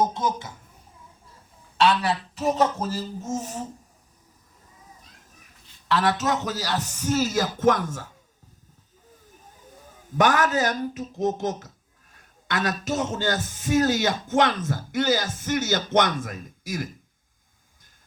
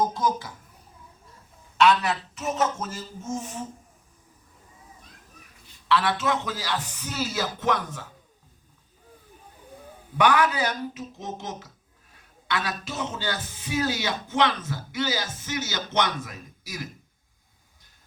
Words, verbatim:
okoka anatoka kwenye nguvu, anatoka kwenye asili ya kwanza. Baada ya mtu kuokoka, anatoka kwenye asili ya kwanza, ile asili ya kwanza ile ile